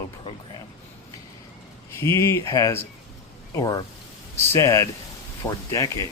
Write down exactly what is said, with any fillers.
program. He has, or said for decades,